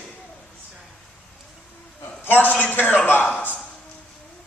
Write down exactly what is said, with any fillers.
partially paralyzed.